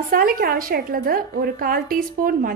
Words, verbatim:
മസാലയ്ക്ക് ആവശ്യമായിട്ടുള്ളത് ഒരു കാൽ ടീസ്പൂൺ